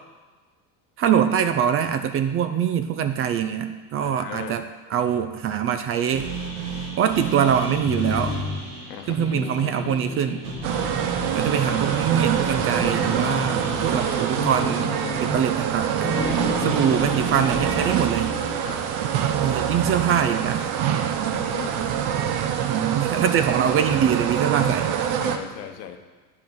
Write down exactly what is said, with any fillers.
ถ้าโหลดใต้กระเป๋าได้อาจจะเป็นพวกมีดพวกกรรไกรอย่างเงี้ยก็อาจจะเอาหามาใช้เพราะว่าติดตัวเราอ่ะไม่มีอยู่แล้วขึ้นเครื่องบินเขาไม่ให้เอาพวกนี้ขึ้นก็จะไปหาพวกมีดพวกกรรไกรหรือว่าพวกแบบอุปกรณ์ติดผลิตต่างๆสบู่แป้งสีฟันอะไรเงี้ยใช้ได้หมดเลยยิ่งเสื้อผ้าอีกนะถ้าเจอของเราก็ยิ่งดีเลยมีเสื้อผ้าใส่